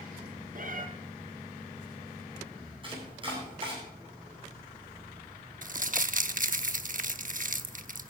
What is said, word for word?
(no speech)